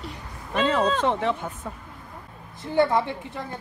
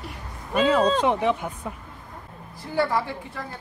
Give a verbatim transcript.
아니야, 없어. 내가 봤어. 실내 바베큐장에